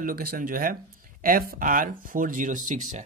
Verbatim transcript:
Location जो है F R four zero six है।